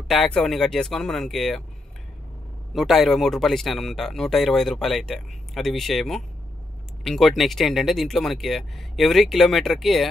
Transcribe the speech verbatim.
Tax అవన్నీ cut చేసుకొని మనకి నూట ఇరవై మూడు రూపాయలు ఇచ్చినారనమాట, నూట ఇరవై ఐదు రూపాయలు అయితే అది విషయము. ఇంకోటి నెక్స్ట్ ఏంటంటే దీంట్లో మనకి ఎవ్రీ కిలోమీటర్కి